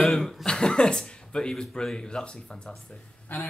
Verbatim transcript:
Um, but he was brilliant. He was absolutely fantastic. And